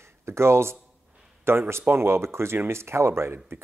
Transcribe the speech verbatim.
The girls don't respond well because you're miscalibrated, because